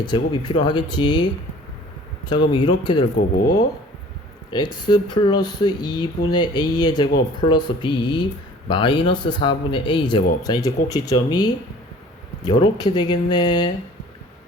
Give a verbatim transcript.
제곱이 필요하겠지. 자, 그럼 이렇게 될 거고 x 플러스 이분의 a의 제곱 플러스 b 마이너스 사분의 a 제곱. 자, 이제 꼭지점이 요렇게 되겠네.